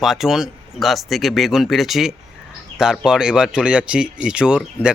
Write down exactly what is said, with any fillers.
পাচন গাছ থেকে বেগুন পেরেছি। তারপর এবার চলে যাচ্ছি ইঁচড় দেখ